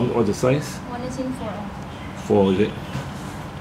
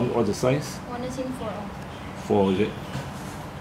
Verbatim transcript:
What's the size? One is in four. Four, is it?